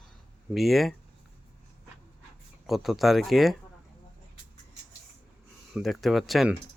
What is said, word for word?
বিয়ে কত তারিখে দেখতে পাচ্ছেন।